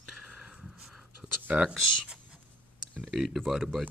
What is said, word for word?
So it's x and eight divided by